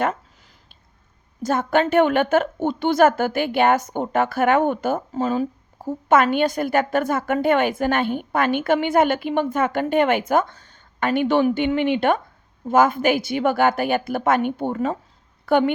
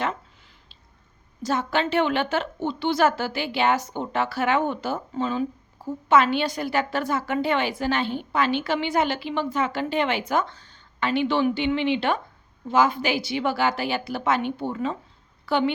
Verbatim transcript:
झाकण ठेवलं तर उतू जातं ते, गॅस ओटा खराब होतं. म्हणून खूप पाणी असेल त्यात तर झाकण ठेवायचं नाही. पाणी कमी झालं की मग झाकण ठेवायचं आणि दोन तीन मिनिटं वाफ द्यायची. बघा आता यातलं पाणी पूर्ण कमी